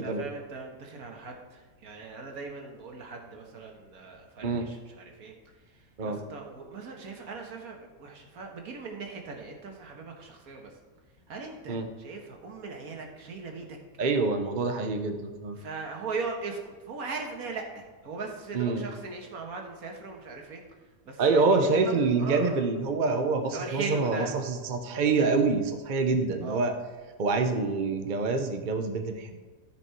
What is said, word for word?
لا فاهم، انت داخل على حد. يعني انا دايما بقول لحد مثلا آه، فركش امم. مش عارف ايه يا اه. اسطى، مثلا شايفها، انا شايفها وحشه، فبجيلي من ناحيه تانية، انت مثلا حبيبك الشخصيه بس، هل انت امم. شايفها ام من عيالك شايله بيتك؟ ايوه الموضوع ده حقيقي جدا فاهم. فهو يقعد يسكت، هو عارف ان هي لا، هو بس يا دوبك شخص امم. نعيش مع بعض نسافر ومش عارف ايه، بس ايوه هو شايف بيفضل الجانب اه اللي هو هو اللي هو بص الحلو نظره نظره ده. سطحيه قوي، سطحيه جدا، اللي اه هو هو عايز الجواز يتجوز بنت بيحبها.